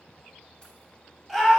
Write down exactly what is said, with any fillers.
(no speech)